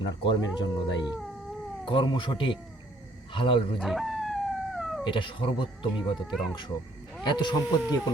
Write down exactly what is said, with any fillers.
আপনার কর্মের জন্য দায়ী। কর্ম সঠিক, হালাল রুজি, এটা সর্বোত্তম ইবাদতের অংশ। এত সম্পদ দিয়ে